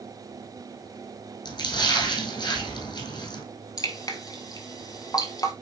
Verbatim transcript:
(no speech)